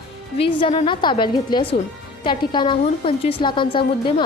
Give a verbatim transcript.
वीस जणांना ताब्यात घेतले असून त्या ठिकाणाहून पंचवीस लाखांचा मुद्देमाल